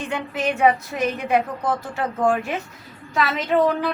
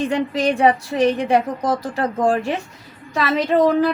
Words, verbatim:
Design পেয়ে যাচ্ছ। এই যে দেখো কতটা গর্জিয়াস। তো আমি এটা অন্য